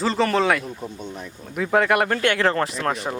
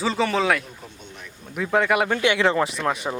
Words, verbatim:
ঝুল কম্বল নাই, ঝুল কম্বল নাই, দুই পারে কালার প্রিন্ট একই রকম আসছে মাশাআল্লাহ।